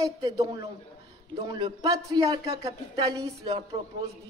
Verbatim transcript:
dont, dont le patriarcat capitaliste leur propose du